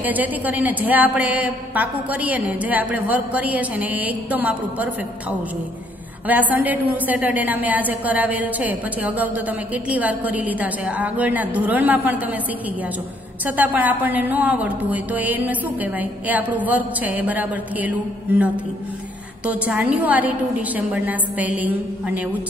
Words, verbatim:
કે જેથી કરીને જે આપણે પાકું કરીએ ને, જે આપણે વર્ક કરીએ છીએ ને એ એકદમ આપણું પરફેક્ટ થવું જોઈએ. હવે આ સન્ડે ટુ સેટરડેના મેં આજે કરાવેલ છે, પછી અગાઉ તો તમે કેટલી વાર કરી લીધા છે, આગળના ધોરણમાં પણ તમે શીખી ગયા છો, છતાં પણ આપણને ન આવડતું હોય તો એને શું કહેવાય, એ આપણું વર્ક છે એ બરાબર થયેલું નથી. તો જાન્યુઆરી ટુ ડિસેમ્બરના સ્પેલિંગ અને